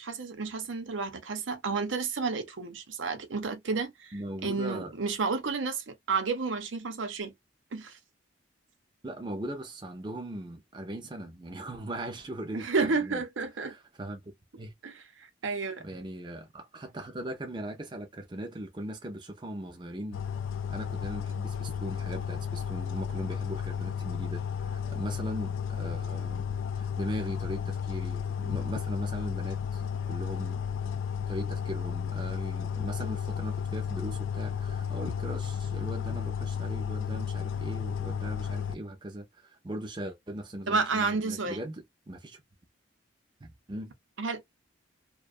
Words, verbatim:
مش حاسس مش حاسه ان انت لوحدك، حاسه او انت لسه ما لقيتهمش، بس انا أكيد متاكده انه موجودة. مش معقول كل الناس عاجبهم عشرين خمسة وعشرين. لا موجودة بس عندهم أربعين سنة يعني هم عاشوا اوريدي التمانينات. فاهم الفكرة؟ إيه؟ ايوه. يعني آه، حتى حتى ده كان بينعكس على الكرتونات اللي كل الناس كانت بتشوفها وهم صغيرين. أنا كنت دايما بحب سبيستون، الحاجات بتاعت سبيستون هم كلهم بيحبوا الكرتونات الجديدة. مثلا آه، دماغي، طريقة تفكيري، م- مثلا مثلا البنات كلهم طريقة تفكيرهم، آه، مثلا الفترة اللي أنا كنت فيها في الدروس وبتاع، أو الكراش، الواد ده أنا بكرش عليه، الواد ده مش عارف إيه، والواد ده مش عارف إيه، وهكذا. برضه شغال نفس طب النظام انا في معظم عندي البنات سؤال، بجد مفيش. مم. هل